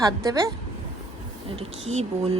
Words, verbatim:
হাত দেবে, এটা কি বল